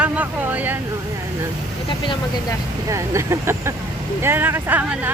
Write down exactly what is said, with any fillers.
Kasama ko, yan o, yan o. Ito pinamaganda. Yan. Yan, nakasama na.